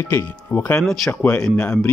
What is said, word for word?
وكانت شكوى أن أمريكا